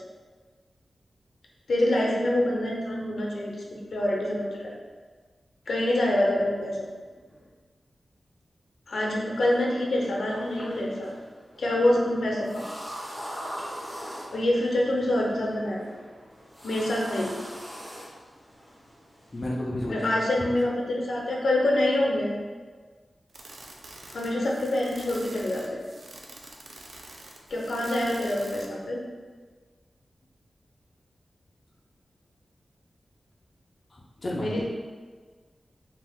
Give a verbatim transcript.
तेरी लाइफ में वो बंदा इंसान होना चाहिए जिसकी प्रायोरिटी समझ रहा है। कहीं नहीं जाएगा तेरा पैसा। आज कल मैं थी तेरे साथ, आज मैं नहीं हूँ तेरे साथ, क्या हुआ उन पैसों का? और ये फ्यूचर तो किसी और के साथ बनाया, मेरे साथ नहीं। मैंने तो कभी सोचा आज से मम्मी पापा तेरे साथ है, कल को नहीं होंगे। हमेशा सबके पेरेंट्स छोड़ के चले जाते हैं, क्या कहाँ जाएगा तेरा पैसा फिर? चल मेरी